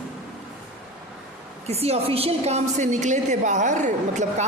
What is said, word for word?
किसी ऑफिशियल काम से निकले थे बाहर, मतलब काम